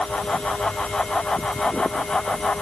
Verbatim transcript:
(no speech)